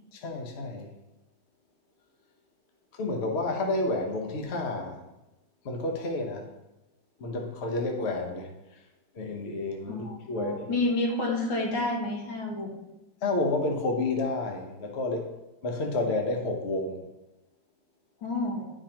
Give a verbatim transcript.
ใช่ใช่คือเหมือนกับว่าถ้าได้แหวนวงที่ห้ามันก็เท่นะมันจะเขาจะเรียกแหวนไงใน เอ็น บี เอ มันแหวนมีมีคนเคยได้ไหมห้าวงห้าวงก็เป็นโคบีได้แล้วก็เลยไมเคิลจอร์แดนได้หกวงอ๋อ